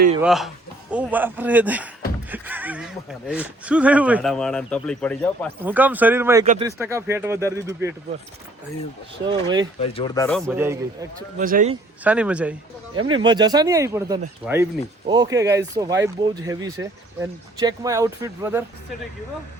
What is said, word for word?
વાહ ઓ બાપ રે શું થયું ભાઈ માણા તકલીફ પડી જાવ હું કામ શરીરમાં એકત્રીસ ટકા ફેટ વધારી દીધું પેટ પર શું ભાઈ ભાઈ જોરદાર હો મજા આવી ગઈ મજા આવી સાની મજા આવી એમની મજા સાની આવી પણ તને વાઇબ ની ઓકે ગાઈઝ સો વાઇબ બહુ જ હેવી છે and check my outfit brother